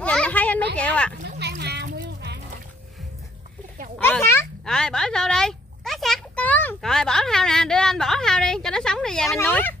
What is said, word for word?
Nhìn thấy anh mấy triệu à. Rồi, rồi bỏ vô đi. Có sạc con. Rồi bỏ thao nè, đưa anh bỏ thao đi cho nó sống đi về mình nuôi.